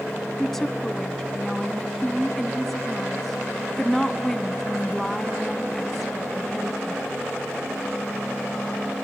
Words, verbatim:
He took the whip, knowing that he and his heroes could not win from blind